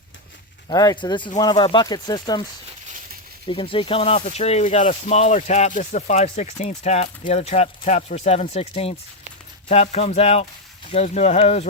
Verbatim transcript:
All right, so this is one of our bucket systems. You can see coming off the tree, we got a smaller tap. This is a five sixteenths tap. The other trap taps were seven sixteenths. Tap comes out, goes into a hose.